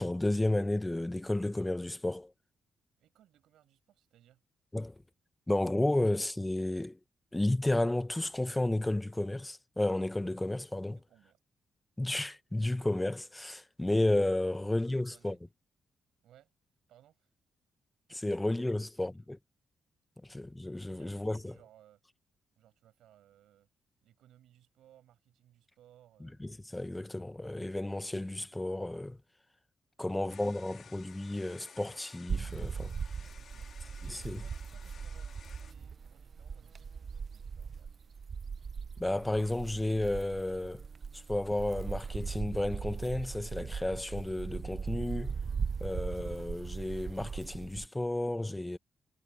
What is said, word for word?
en deuxième année de, d'école de commerce du sport. École de commerce du sport, c'est-à-dire? Ouais. Ben, en gros, euh, c'est littéralement tout ce qu'on fait en école du commerce, euh, en école de commerce, pardon, Oh merde. du, du commerce, mais euh, relié au sport. Ouais, pardon? C'est relié au sport. Je, je, je- je vois ça. C'est-à-dire, genre, euh, genre tu vas faire euh, l'économie du sport, marketing du sport. euh, Et c'est ça, exactement. Euh, événementiel du sport, euh, comment vendre un produit euh, sportif, euh, enfin, c'est, C'est intéressant parce que genre, c'est c'est complètement différent d'un autre métier. C'est c'est intéressant. bah, par exemple, j'ai, euh, je peux avoir euh, marketing brand content, ça c'est la création de, de contenu. Euh, j'ai marketing du sport, j'ai